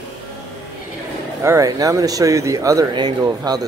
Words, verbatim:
Alright, now I'm going to show you the other angle of how this